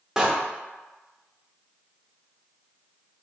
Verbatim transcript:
(no speech)